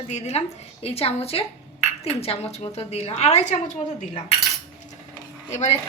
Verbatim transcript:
দিয়ে দিলাম এই চামচের তিন চামচ মতো দিলাম, আড়াই চামচ মতো দিলাম। এবারে